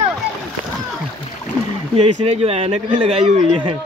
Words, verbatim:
ये इसने जो ऐनक भी लगाई हुई है।